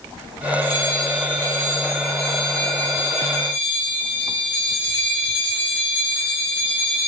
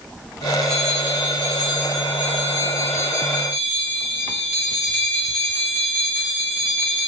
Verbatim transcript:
(no speech)